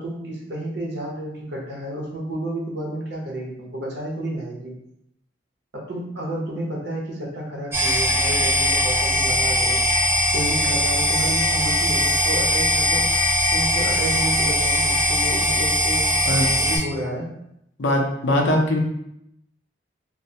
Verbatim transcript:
तुम किसी कहीं पे जान रहे हो कि गड्ढा है और उसमें कूदोगी तो गवर्नमेंट क्या करेगी? तुमको बचाने थोड़ी ना आएगी। अब तुम, अगर तुम्हें पता है कि सट्टा खराब चीज है, तुम्हारे गवर्नमेंट का पैसा तुम लगा रहे हो, सेविंग्स लगा रहे हो, तो भाई उसमें देखिए उसको अटैच मतलब उससे अटैच होने से बचाओ ना, तो वो मतलब उससे पर अ, अभी हो रहा है। बात बात आपकी